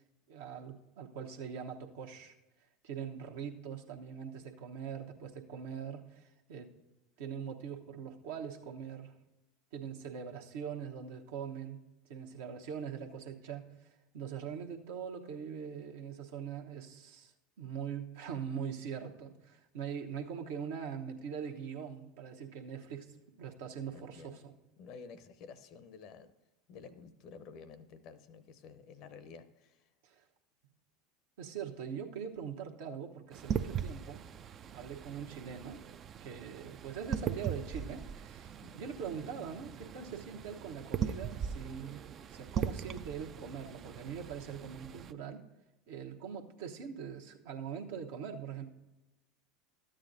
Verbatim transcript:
al, al cual se le llama tokosh. Tienen ritos también antes de comer, después de comer, eh, tienen motivos por los cuales comer, tienen celebraciones donde comen, tienen celebraciones de la cosecha. Entonces realmente todo lo que vive en esa zona es muy, muy cierto. No hay, no hay como que una metida de guión para decir que Netflix lo está haciendo forzoso. No hay una exageración de la, de la cultura propiamente tal, sino que eso es, es la realidad. Es cierto, y yo quería preguntarte algo, porque hace mucho tiempo hablé con un chileno que pues es de Santiago de Chile. Yo le preguntaba, ¿no? ¿Qué tal se siente él con la comida? Si, o sea, ¿cómo siente él comerla? Porque a mí me parece algo muy cultural. El cómo tú te sientes al momento de comer, por ejemplo.